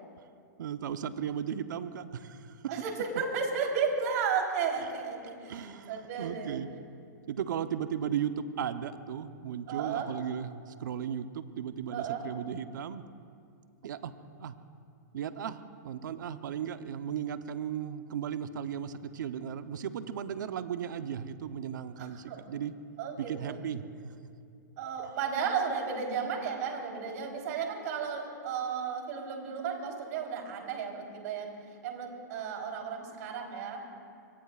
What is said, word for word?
Uh, tahu Satria Baja Hitam, Kak? Satria Baja Hitam, oke, oke, oke. Oke. Itu kalau tiba-tiba di YouTube ada tuh muncul, uh. aku lagi scrolling YouTube tiba-tiba ada uh. Satria Baja Hitam. Ya, oh, ah, lihat ah, nonton ah, paling enggak yang mengingatkan kembali nostalgia masa kecil, dengar meskipun cuma dengar lagunya aja itu menyenangkan sih, Kak. Jadi okay. bikin happy. Uh, padahal udah beda zaman ya kan, udah beda zaman. Misalnya kan kalau uh, film-film dulu kan kostumnya udah ada ya menurut kita yang, yang menurut uh, orang-orang sekarang ya.